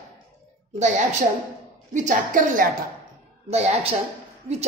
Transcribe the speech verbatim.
the action which occur later. The action which